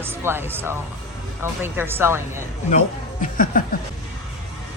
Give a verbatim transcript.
display, so I don't think they're selling it. Nope.